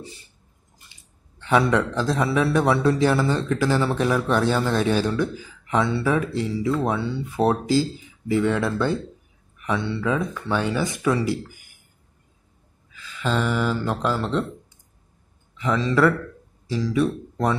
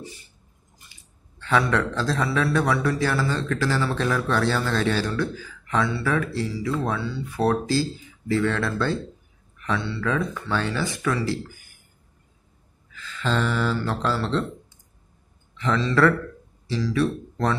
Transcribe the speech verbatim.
Hundred, അത് ഹൺഡ്രഡിൻ്റെ one twenty ആണെന്ന് കിട്ടുന്നത് നമുക്ക് എല്ലാവർക്കും അറിയാവുന്ന കാര്യമായതുകൊണ്ട് hundred into one forty divided by hundred minus twenty നോക്കാം നമുക്ക്. Hundred into one